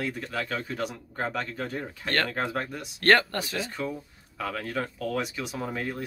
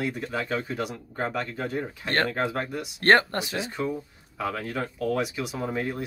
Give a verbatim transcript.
that Goku doesn't grab back a Gogeta. Occasionally yep. grabs back this. Yep, that's which fair. is cool. Um, and you don't always kill someone immediately.